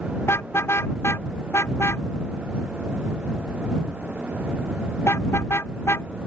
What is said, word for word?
(no speech)